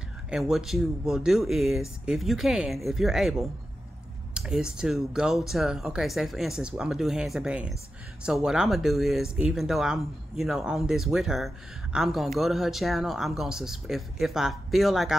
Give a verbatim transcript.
And what you will do is, if you can, if you're able, is to go to, okay, say for instance, I'm gonna do hands and bands. So what I'm gonna do is, even though I'm, you know, on this with her, I'm gonna go to her channel. I'm gonna, if if I feel like I